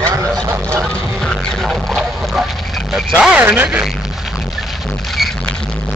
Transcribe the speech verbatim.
A tire, nigga.